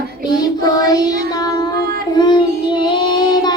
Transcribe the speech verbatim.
పడిపోయినా